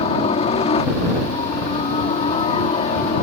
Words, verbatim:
(no speech)